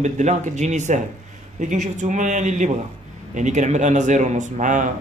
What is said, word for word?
نبدلها كتجيني ساهل، ولكن شفتو هما يعني اللي بغا يعني كنعمل انا زيرو ونص مع